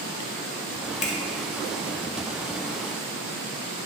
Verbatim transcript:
(no speech)